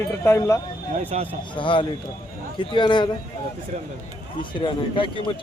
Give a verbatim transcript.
litre टाइमला नाही सहा सहा सहा लिटर किती वेळा आहे आता तिसऱ्यांदा तिसऱ्या नाही काय किंमत